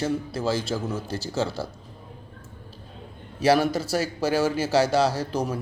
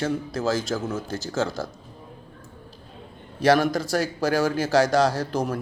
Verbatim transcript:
ते वायूच्या गुणवत्तेची करतात. यानंतरचा एक पर्यावरणीय कायदा आहे तो म्हणजे